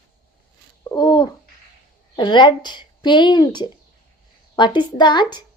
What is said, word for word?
Oh, red paint. What is that?